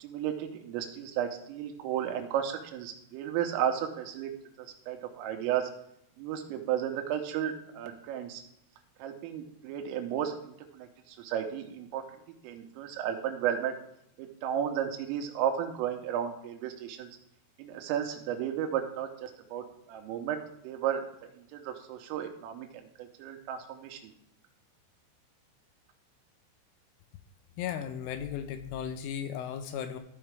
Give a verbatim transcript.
stimulated industries like steel, coal, and constructions. Railways also facilitate the spread of ideas, newspapers, and the cultural uh, trends, helping create a more interconnected society. Importantly, they influence urban development with towns and cities often growing around railway stations. In a sense, the railway were not just about uh, movement, they were the engines of socio-economic and cultural transformation. Yeah, and medical technology also advanced